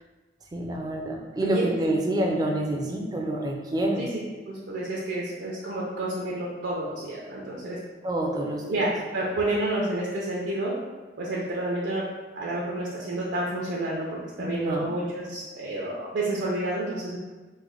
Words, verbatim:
Sí, la verdad. Y lo Y que te decía, y lo necesito, lo sí, requiero sí, justo decías que es es como consumirlo todos los días, ¿no? Entonces, todos los mira, días. pa poniéndonos en este sentido, pues el entrenamiento no a lo mejor no está siendo tan funcional, ¿no? Porque está viendo No, muchas, eh, veces olvidado, entonces